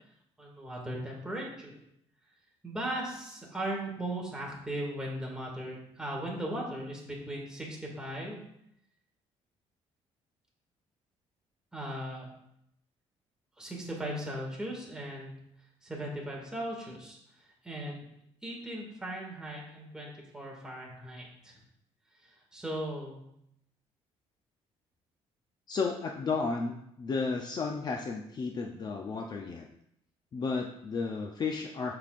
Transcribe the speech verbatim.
on water temperature. Bass are most active when the water uh, when the water is between sixty-five uh, sixty-five Celsius and seventy-five Celsius and eighteen Fahrenheit and twenty-four Fahrenheit. So, So at dawn, the sun hasn't heated the water yet, but the fish are